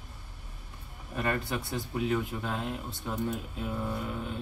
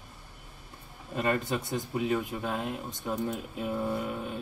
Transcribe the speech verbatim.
Right successfully हो चुका है। उसके बाद में